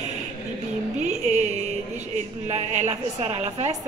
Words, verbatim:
di bimbi e, e la, la, sarà la festa